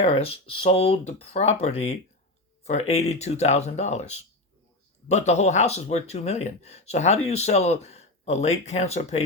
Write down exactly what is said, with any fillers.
Harris sold the property for eighty-two thousand dollars. But the whole house is worth two million dollars. So how do you sell a, a late cancer patient